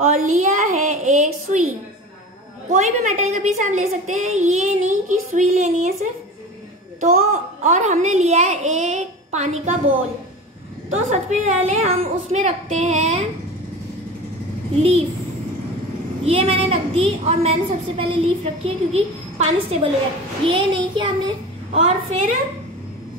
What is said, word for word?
और लिया है एक सुई। कोई भी मेटल का पीस आप ले सकते हैं, ये नहीं कि सुई लेनी है सिर्फ। तो और हमने लिया है एक पानी का बॉल। तो सबसे पहले हम उसमें रखते हैं लीफ। ये मैंने रख दी और मैंने सबसे पहले लीफ रखी है क्योंकि पानी स्टेबल हो गया। ये नहीं कि हमने, और फिर